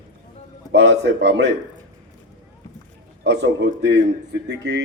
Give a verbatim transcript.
Balasaheb Ambale, असफुद्दीन Siddiqui,